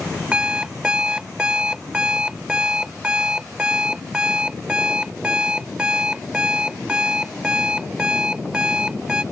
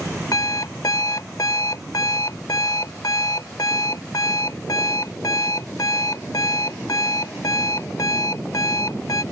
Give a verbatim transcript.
(no speech)